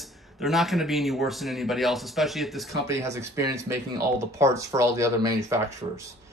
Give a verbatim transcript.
they're not going to be any worse than anybody else, especially if this company has experience making all the parts for all the other manufacturers.